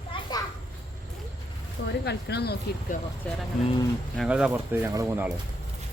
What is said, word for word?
ഞങ്ങളിതാ പുറത്ത് ഞങ്ങള് മൂന്നാള്